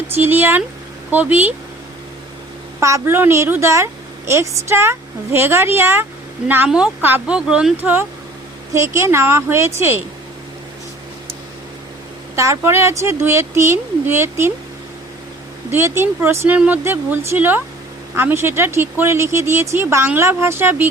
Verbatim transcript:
Chilean কবি Pablo নেরুদার extra ভেগারিয়া নামক কাব্যগ্রন্থ থেকে নেওয়া হয়েছে। তারপরে আছে দুয়ের তিন দুয়ের তিন দুয়ের তিন প্রশ্নের মধ্যে ভুল ছিল, আমি সেটা ঠিক করে লিখে দিয়েছি। বাংলা ভাষা